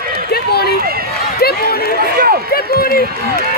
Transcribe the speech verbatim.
Dip on him. Dip on him. Let's go. Dip on him.